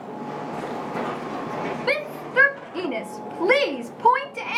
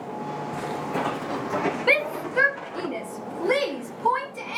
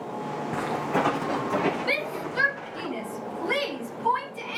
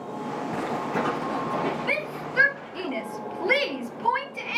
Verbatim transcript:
Mister Enos, please point